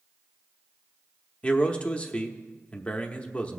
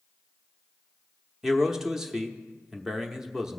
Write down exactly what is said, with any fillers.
He rose to his feet, and baring his bosom,